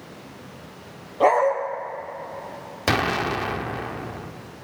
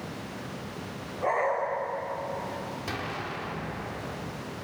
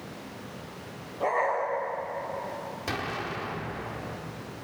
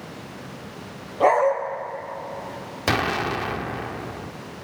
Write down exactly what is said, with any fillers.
(no speech)